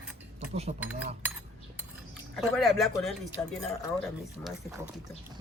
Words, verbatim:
Apóstalo para allá. Acaba de hablar con él y está bien, ahora mismo hace poquito.